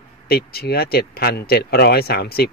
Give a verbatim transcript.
ติดเชื้อ เจ็ดพันเจ็ดร้อยสามสิบ